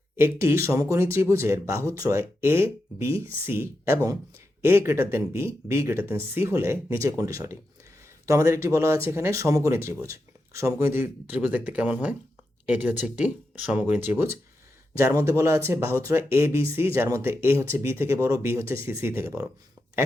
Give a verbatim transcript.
একটি সমকোণী ত্রিভুজের বাহুত্রয় এ বি সি এবং এ greater than B B greater than C হলে নিচে কোনটি সঠিক? তো আমাদের একটি বলা আছে এখানে সমকোণী ত্রিভুজ। সমকোণী ত্রিভুজ দেখতে কেমন হয়? এটি হচ্ছে একটি সমকোণী ত্রিভুজ যার মধ্যে বলা আছে বাহুত্রয় এ বি সি, যার মধ্যে এ হচ্ছে বি থেকে বড়, বি হচ্ছে সি সি থেকে বড়।